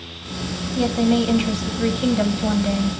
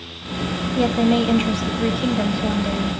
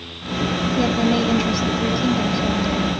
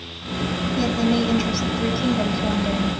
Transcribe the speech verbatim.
Yet they may interest the Three Kingdoms one day.